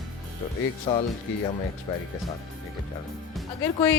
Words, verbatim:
तो एक साल की हम एक्सपायरी के साथ लेके चल रहे हैं। अगर कोई